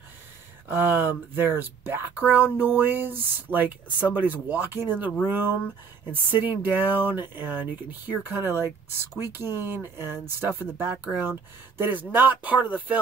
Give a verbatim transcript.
Um, there's background noise, like somebody's walking in the room and sitting down, and you can hear kind of like squeaking and stuff in the background that is not part of the film.